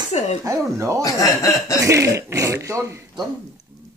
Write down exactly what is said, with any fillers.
accent? I don't know. I don't, you know, don't don't